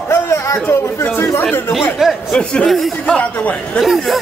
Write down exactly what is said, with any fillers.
Hell yeah, October fifteenth, I'm in the way. Let me get out the way.